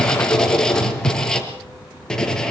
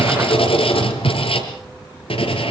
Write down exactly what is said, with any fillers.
(no speech)